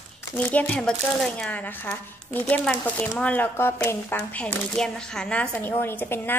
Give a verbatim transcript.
มีเดียมแฮมเบอร์เกอร์เลยงานะคะมีเดียมบันโปเกมอนแล้วก็เป็นปังแผ่นมีเดียมนะคะหน้าซานิโอนี้จะเป็นหน้า